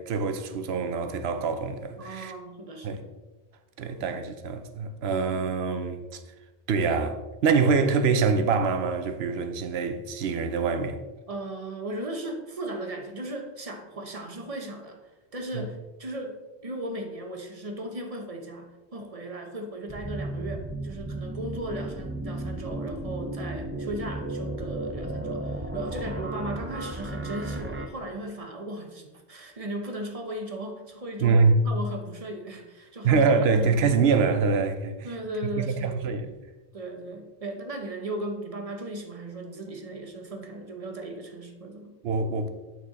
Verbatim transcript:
最后一次初中，然后再到高中这样。哦，是的，是的。对对，大概是这样子的。嗯，对呀、那你会特别想你爸妈吗？就比如说你现在自己一个人在外面。呃，我觉得是复杂的感情，就是想会想是会想的，但是就是因为我每年我其实冬天会回家，会回来，会回去待个两个月，就是可能工作两三两三周，然后再休假休个两三周，然后就感觉我爸妈刚开始是很珍惜我的，后来就会烦我，就感觉不能超过一周，超过一周让我嗯，很不顺眼，就很烦。对，就开始念了，对不对？对对对，是的，是的，看不顺眼。对对。哎，那那你呢？你有跟你爸妈住一起吗？还是说你自己现在也是分开的，就没有在一个城市或者怎么？我我